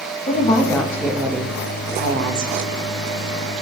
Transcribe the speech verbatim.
And why not get ready by asking?